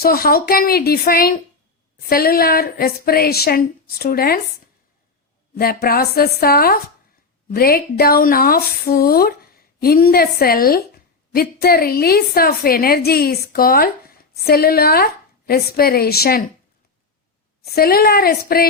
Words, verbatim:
So how can we define cellular respiration, students? The process of breakdown of food in the cell with the release of energy is called cellular respiration. Cellular respiration